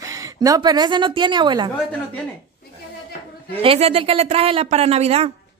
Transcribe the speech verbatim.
No, pero ese no tiene, abuela. No, este no tiene. Ese es del que le traje la para Navidad.